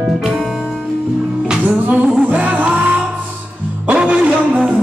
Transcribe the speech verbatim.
There's a red house over yonder.